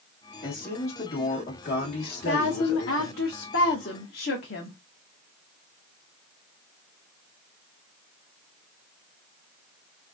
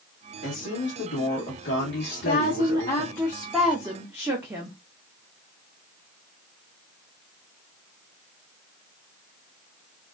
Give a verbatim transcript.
As soon as the door of Gandhi's study was opened, spasm after spasm shook him.